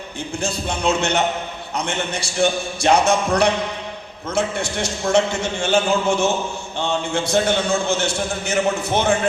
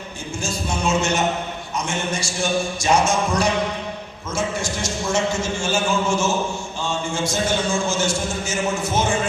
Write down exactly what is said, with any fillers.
ಈ business plan ನೋಡ್ಬೇಕ. ಆಮೇಲೆ ನೆಕ್ಸ್ಟ್ ಜಾದಾ ಪ್ರಾಡಕ್ಟ್ ಪ್ರಾಡಕ್ಟ್ ಎಷ್ಟೆಷ್ಟು ಪ್ರಾಡಕ್ಟ್ ಇದೆ ನೀವೆಲ್ಲ ನೋಡ್ಬೋದು. ನೀವು ವೆಬ್ಸೈಟ್ ಎಲ್ಲ ನೋಡ್ಬೋದು. ಎಷ್ಟಂದ್ರೆ ನಿಯರ್ ಅಬೌಟ್ ಫೋರ್ ಹಂಡ್ರೆಡ್